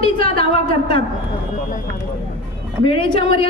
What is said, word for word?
दावा करतात. वेळेच्या मर्यादा